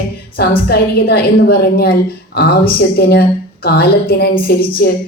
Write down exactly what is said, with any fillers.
സാംസ്കാരികത എന്ന് പറഞ്ഞാൽ ആവശ്യത്തിന് കാലത്തിനനുസരിച്ച്